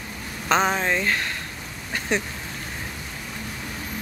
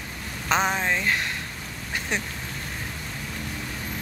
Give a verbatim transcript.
I